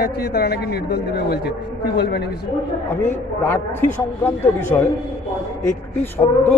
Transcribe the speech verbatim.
তারা নাকি নির্দল দেবে বলছে, কি বলবেন এই বিষয়ে? আমি প্রার্থী সংক্রান্ত বিষয়ে একটি শব্দ